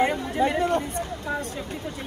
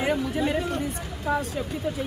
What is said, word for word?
मुझे मेरे का सेफ्टी तो चाहिए।